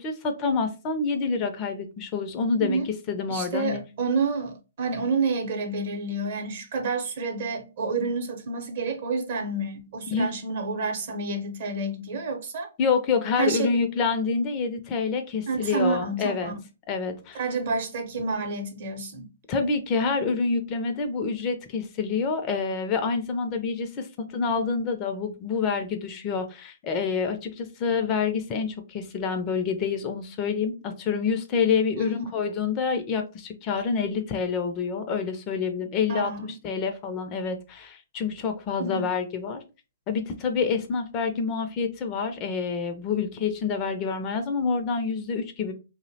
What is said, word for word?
satamazsan yedi lira kaybetmiş oluyorsun. Onu Hı demek hı. istedim orada. Hani İşte onu hani onu neye göre belirliyor? Yani şu kadar sürede o ürünün satılması gerek. O yüzden mi? O süre y- aşımına uğrarsa mı yedi T L gidiyor yoksa yok yok, her her ürün şey yüklendiğinde yedi T L ha, kesiliyor. tamam Evet, tamam. evet. Sadece baştaki maliyeti diyorsun. Tabii ki her ürün yüklemede bu ücret kesiliyor eee, ve aynı zamanda birisi satın aldığında da bu, bu vergi düşüyor. Eee, açıkçası vergisi en çok kesilen bölgedeyiz, onu söyleyeyim. Atıyorum yüz T L'ye bir Hı ürün hı. koyduğunda yaklaşık karın elli T L oluyor. Öyle söyleyebilirim. elli Aa. altmış T L falan, evet. Çünkü çok Hı fazla hı. vergi var. Ha, bir de tabii esnaf vergi muafiyeti var. Eee, bu ülke için de vergi vermen lazım ama oradan yüzde üç gibi